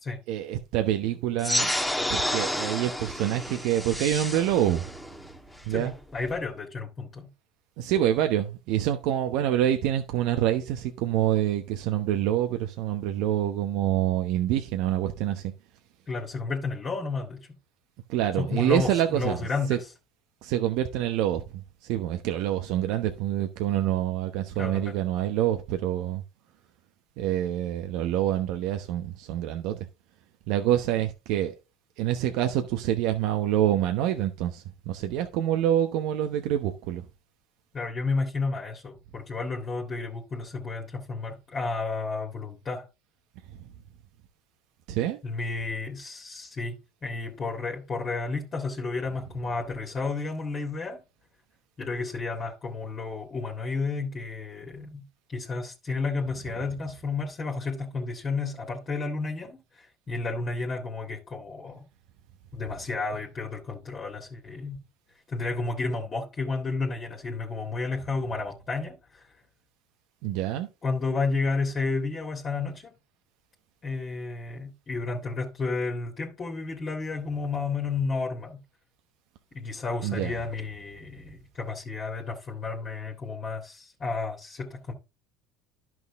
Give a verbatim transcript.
Sí. eh, esta película, porque hay el personaje que, porque hay un hombre lobo, Sí, po. ¿ya? Hay varios, de hecho, en un punto. Sí, pues hay varios. Y son como, bueno, pero ahí tienen como unas raíces así como de que son hombres lobo, pero son hombres lobo como indígenas, una cuestión así. Claro, se convierte en el lobo nomás, de hecho. Son Claro, como y esa es lobos, la cosa, lobos se, grandes. se convierten en lobos. Sí, pues es que los lobos son grandes, pues, es que uno no, acá en Claro, acá. Sudamérica no hay lobos, pero eh, los lobos en realidad son, son grandotes. La cosa es que en ese caso tú serías más un lobo humanoide entonces, no serías como un lobo como los de Crepúsculo. Claro, yo me imagino más eso, porque igual los lobos de Crepúsculo se pueden transformar a voluntad. ¿Sí? Mi, sí, y por, re- por realista, o sea, si lo hubiera más como aterrizado, digamos, la idea, yo creo que sería más como un lobo humanoide que quizás tiene la capacidad de transformarse bajo ciertas condiciones, aparte de la luna llena, y en la luna llena como que es como demasiado y pierdo el control, así. Tendría como que irme a un bosque cuando es luna llena, así irme como muy alejado, como a la montaña, ¿Ya? cuando va a llegar ese día o esa noche. eh, y durante el resto del tiempo vivir la vida como más o menos normal. Y quizá Ya. usaría mi capacidad de transformarme como más a ciertas